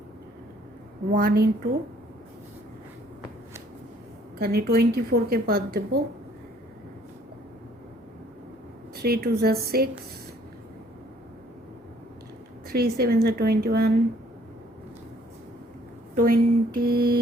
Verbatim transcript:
one into এখানে twenty ফোরকে বাদ দেবো, থ্রি টু যা সিক্স, থ্রি সেভেন যা টোয়েন্টি ওয়ান, টোয়েন্টি